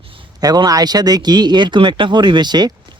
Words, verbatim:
এখন আয়সা দেখি এরকম একটা পরিবেশে